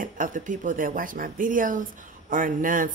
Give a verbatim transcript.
of the people that watch my videos are non